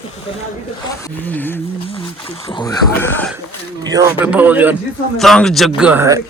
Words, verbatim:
यहाँ पे बहुत ज्यादा तंग जगह है।